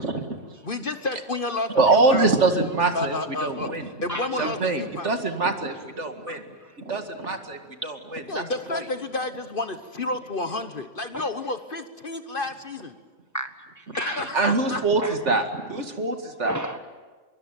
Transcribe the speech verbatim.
We just said Cunha lost. But all this doesn't matter if we don't win. Champagne, it doesn't matter if we don't win. It doesn't matter if we don't win. Yeah, the fact that you guys just won a zero to a hundred. Like, no, we were fifteenth last season. And whose fault is that? Whose fault is that?